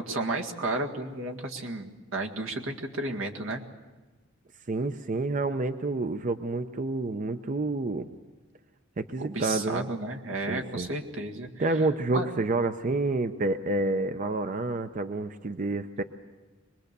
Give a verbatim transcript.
produção mais cara do mundo, assim, da indústria do entretenimento, né? Sim, sim, realmente o jogo muito, muito requisitado, né? Cobiçado, né? Sim, É, com sim. certeza. Tem algum outro jogo que Mas, você joga assim, P- é, Valorant, algum estilo de F P S?